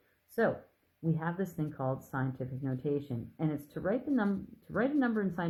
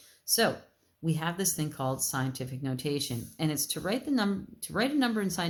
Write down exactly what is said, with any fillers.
So we have this thing called scientific notation, and it's to write the num to write a number in scientific